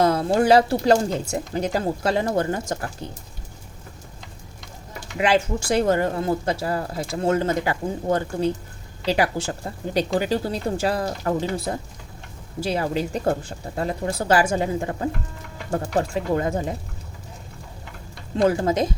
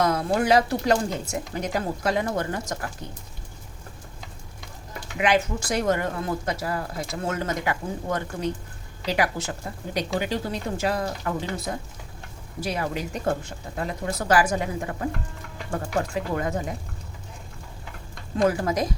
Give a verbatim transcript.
मोडला तूप लावून घ्यायचं आहे, म्हणजे त्या मोदकाला ना वरनं चकाकी आहे. ड्रायफ्रूट्सही वर मोदकाच्या ह्याच्या मोल्डमध्ये टाकून वर तुम्ही हे टाकू शकता. डेकोरेटिव्ह तुम्ही तुमच्या आवडीनुसार जे आवडेल ते करू शकता. त्याला थोडंसं गार झाल्यानंतर आपण बघा परफेक्ट गोळा झाला आहे मोल्डमध्ये